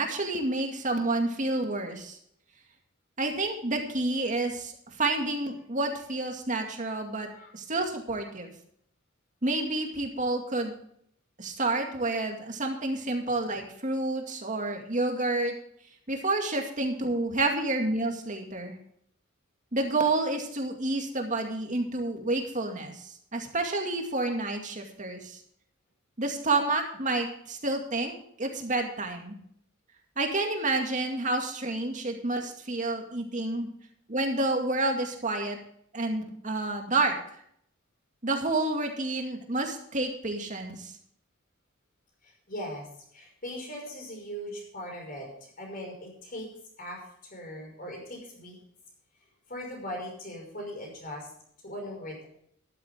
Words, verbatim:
actually make someone feel worse. I think the key is finding what feels natural but still supportive. Maybe people could start with something simple like fruits or yogurt before shifting to heavier meals later. The goal is to ease the body into wakefulness, especially for night shifters. The stomach might still think it's bedtime. I can imagine how strange it must feel eating when the world is quiet and uh, dark. The whole routine must take patience. Yes, patience is a huge part of it. I mean, it takes after or it takes weeks for the body to fully adjust to a new rhythm.